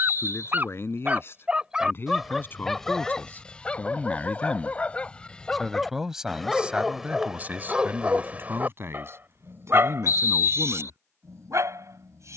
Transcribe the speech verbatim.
who lives away in the east, and he has twelve daughters. Go and marry them. So the twelve sons saddled their horses and rode for twelve days, till they met an old woman.